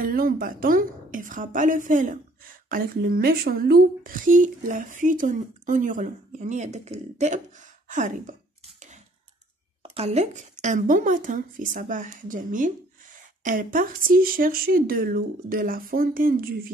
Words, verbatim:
Un long bâton et frappa le félin. قالك le méchant loup prit la fuite en, en hurlant. يعني هذاك الذئب هارب. قالك un bon matin في صباح جميل. Elle partit chercher de l'eau de la fontaine du village.